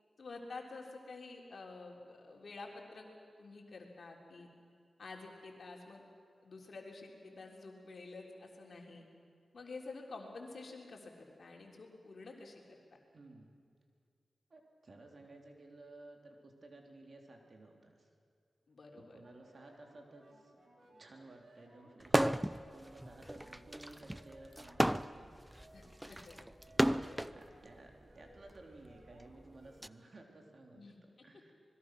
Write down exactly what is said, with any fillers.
स्वतःचं असं काही अ, अ, वेळापत्रक तुम्ही करता, की आज इतके तास, मग दुसऱ्या दिवशी इतके तास झोप मिळेलच असं नाही. मग हे सगळं कॉम्पेन्सेशन कसं करता आणि झोप पूर्ण कशी करता? हं. अ, खरं सांगायचं गेलं तर पुस्तकात लिहिली आहे सात ते नऊ तास. मग बरोबर. कोणाला सहा तासातच छान वाटतंय तर मग ठीक आहे. कोणाला दहा तासातही त्यांच्या कामाला होतील. तर त्या त्यातला तर मी एक आहे. मी तुम्हाला सांग आता सांगून देतो.